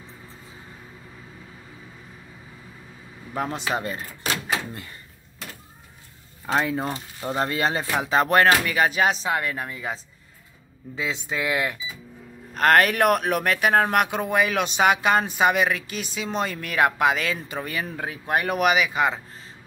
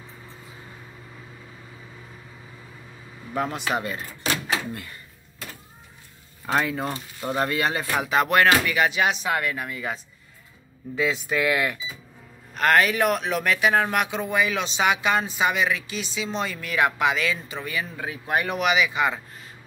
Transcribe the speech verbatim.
Vamos a ver. Ay, no, todavía le falta. Bueno, amigas, ya saben, amigas. Desde ahí lo, lo meten al microwave, lo sacan, sabe riquísimo y mira, para adentro, bien rico. Ahí lo voy a dejar.